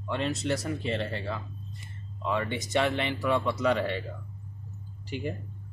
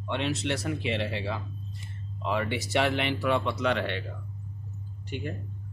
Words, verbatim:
और इंसुलेशन किया रहेगा और डिस्चार्ज लाइन थोड़ा पतला रहेगा। ठीक है।